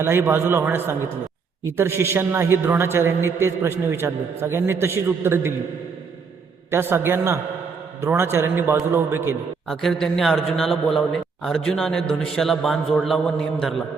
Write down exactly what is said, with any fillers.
त्यालाही बाजूला होण्यास सांगितले. इतर शिष्यांनाही द्रोणाचार्यांनी तेच प्रश्न विचारले. सगळ्यांनी तशीच उत्तरे दिली. त्या सगळ्यांना द्रोणाचार्यांनी बाजूला उभे केले. अखेर त्यांनी अर्जुनाला बोलावले. अर्जुनाने धनुष्याला बाण जोडला व नेम धरला.